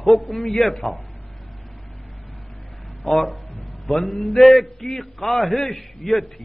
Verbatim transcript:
हुक्म यह था और बंदे की ख्वाहिश ये थी